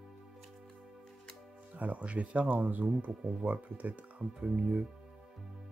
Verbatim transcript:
Alors, je vais faire un zoom pour qu'on voit peut-être un peu mieux